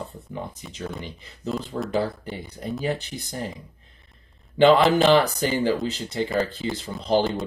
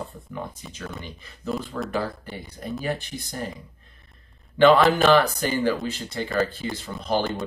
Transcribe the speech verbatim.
with Nazi Germany. Those were dark days, and yet she sang. Now, I'm not saying that we should take our cues from Hollywood